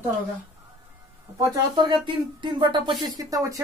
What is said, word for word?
होगा पचहत्तर का तीन तीन बटा पच्चीस कितना वो